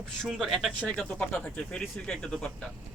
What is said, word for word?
সুন্দর অ্যাটাকশন একটা দোপাট্টা থাকছে, ফেরি সিল্কের একটা দোপাট্টা।